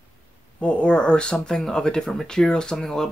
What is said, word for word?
or, or, or something of a different material, something a little